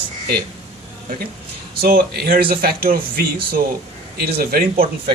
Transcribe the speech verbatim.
A. Okay, so here is a factor of V, so it is a very important factor.